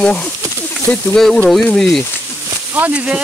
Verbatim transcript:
뭐, 새 등에 울어, 이미. 아니, 왜?